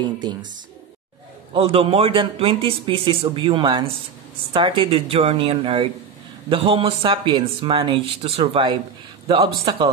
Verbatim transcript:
paintings. Although more than twenty species of humans started the journey on Earth, the Homo sapiens managed to survive the obstacles